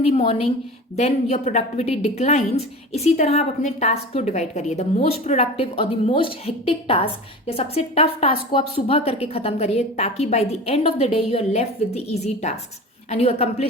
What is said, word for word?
The morning then your productivity declines, इसी तरह आप अपने टास्क को डिवाइड करिए। द मोस्ट प्रोडक्टिव और द मोस्ट हेक्टिक टास्क या सबसे टफ टास्क को आप सुबह करके खत्म करिए ताकि by the end of the day you are left with the easy task and you accomplish